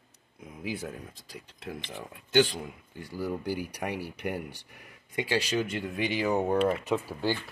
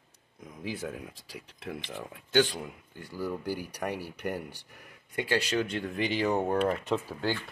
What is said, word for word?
Well, these I didn't have to take the pins out. Like this one, these little bitty tiny pins. I think I showed you the video where I took the big